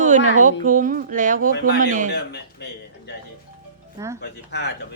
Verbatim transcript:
คือเนี่ยหกทุ่มแล้วหกทุ่มมาเนี่ยไม่ไม่อันใหญ่สิฮะก็สิผ้าจะ